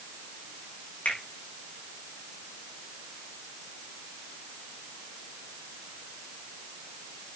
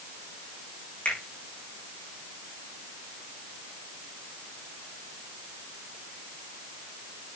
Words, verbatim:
(no speech)